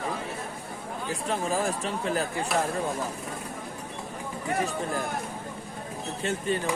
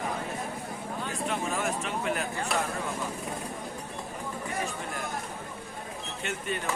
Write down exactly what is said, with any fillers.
Strong ওরাও strong player, তুষার রে বাবা, বিশেষ প্লেয়ার, তো খেলতেই না।